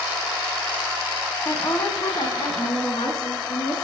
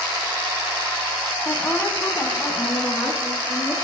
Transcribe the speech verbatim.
And all of you that are on your work,